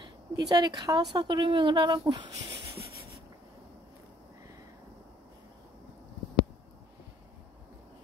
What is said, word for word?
네 자리 가서 그루밍을 하라고.